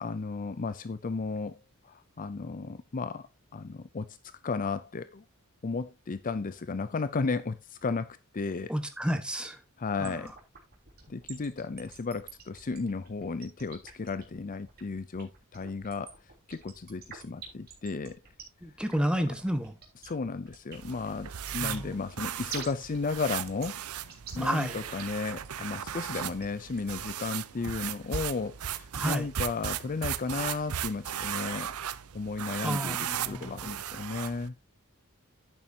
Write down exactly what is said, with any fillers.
あの、ま、仕事も、あの、まあ、あの、落ち着くかなって思っていたんですが、なかなかね、落ち着かなくて。落ち着かないす。はい。ああ。で、気づいたらね、しばらくちょっと趣味の方に手をつけられていないっていう状態が結構続いてしまっていて。うん、結構長いんですね、もう。そうなんですよ。まあ、なんで、ま、その忙しながらも、ま、なんはい。とかね、ま、少しでもね、趣味の時間っていうのを、なはい。んか取れないかなって今ちょっとね、思い悩んでいるところではああるんですよね。